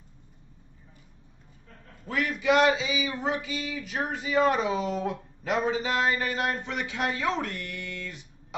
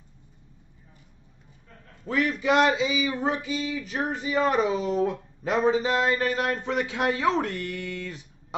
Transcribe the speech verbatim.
We've got a rookie jersey auto, number to nine ninety-nine for the Coyotes.